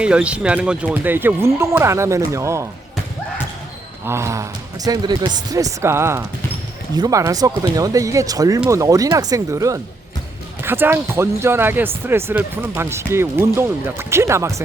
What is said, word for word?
열심히 하는 건 좋은데 이게 운동을 안 하면은요, 아, 학생들의 그 스트레스가 이루 말할 수 없거든요. 근데 이게 젊은 어린 학생들은 가장 건전하게 스트레스를 푸는 방식이 운동입니다. 특히 남학생.